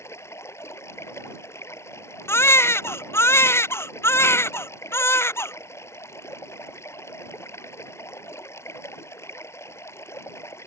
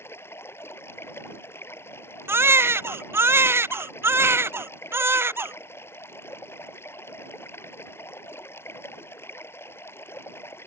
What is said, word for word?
(no speech)